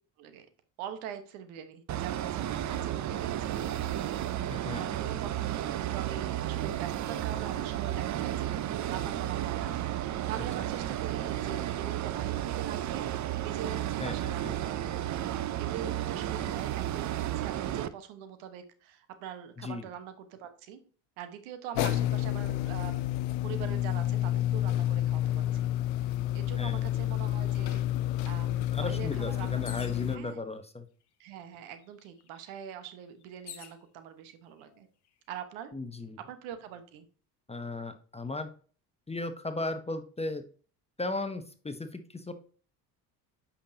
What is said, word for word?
ভালো লাগে। All types এর বিরিয়ানি। যেমন হচ্ছে যে কাচ্চি বিরিয়ানি আছে হুম। তারপরে কখনো কিন্তু আমি আসলে ব্যস্ততার কারণে অনেক সময় দেখা যায় যে রান্না করা হয় না। তো আমি আবার চেষ্টা করি যে বিরিয়ানিটা বাহির থেকে না খেয়ে নিজেরাই হচ্ছে হুম। বাসায় রান্না করা। তো এতে দুটো সুবিধা হয়। একদিকে হচ্ছে আমি নিজের পছন্দ মোতাবেক আপনার খাবারটা জি। রান্না করতে পারছি। আর দ্বিতীয়ত আমার আশেপাশে আমার আ পরিবারের যারা আছে তাদেরকেও রান্না করে খাওয়াতে পারছি। এর জন্য হ্যাঁ। আমার কাছে মনে হয় যে আম আরো বাইরের সুবিধা খাবার আছে। রান্নার এখানে থেকে হাইজিন এর হ্যাঁ, ব্যাপারও আছে। হ্যাঁ, হ্যাঁ, একদম ঠিক। বাসায় আসলে বিরিয়ানি রান্না করতে আমার বেশি ভালো লাগে। আর আপনার? জি। আপনার প্রিয় খাবার কি? আ আমার প্রিয় খাবার বলতে তেমন স্পেসিফিক কিছু